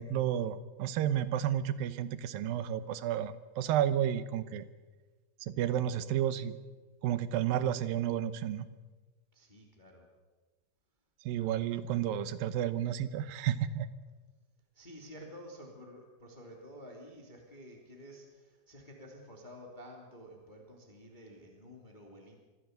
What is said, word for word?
Lo, no sé, me pasa mucho que hay gente que se enoja o pasa, pasa algo y como que se pierden los estribos y como que calmarla sería una buena opción, ¿no? Sí, claro. Sí, igual cuando se trata de alguna cita. Sí, cierto, so- por, por sobre todo ahí, si es que quieres, si es que te has esforzado tanto en poder conseguir el, el número o el